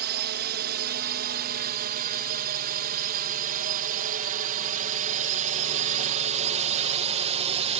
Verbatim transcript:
(no speech)